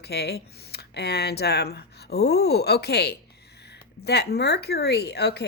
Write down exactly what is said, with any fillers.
Okay. And, um, oh, okay. That Mercury, okay.